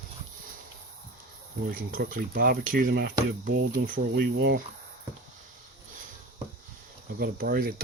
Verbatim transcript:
Or you can quickly barbecue them after you've boiled them for a wee while. I've got a braise